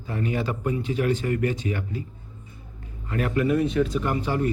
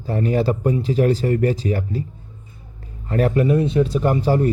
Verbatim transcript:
आणि आता पंचेचाळीसावी बॅच आहे आपली आणि आपलं नवीन शेडचं काम चालू आहे.